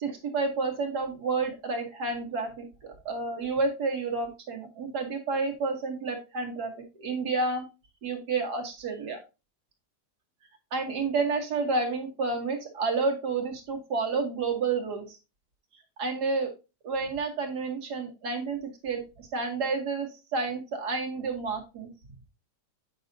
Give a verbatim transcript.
sixty-five percent of world right-hand traffic, uh, U S A, Europe, China, and thirty-five percent left-hand traffic, India, U K, Australia. And international driving permits allow tourists to follow global rules. And uh, Vienna Convention nineteen sixty-eight standardizes signs and markings.